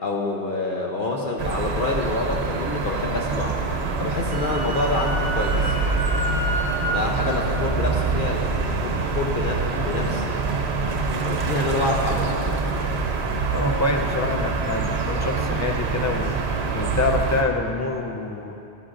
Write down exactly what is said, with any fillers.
أو وهو مثلًا على دراية بالأوقات أكتر منّي بابقى باسمع، فباحس إن أنا الموضوع ده عندي كويس، ده حاجة أنا فخور بنفسي فيها، فخور بن بنفسي فيها إن أنا باعرف أعملها. هو كويس بصراحة إنك يعني تكون شخص هادي كده و وبتعرف تعمل الأمور